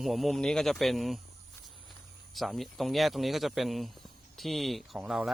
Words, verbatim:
หัวมุมนี้ก็จะเป็นสามตรงแยกตรงนี้ก็จะเป็นที่ของเราแล้ว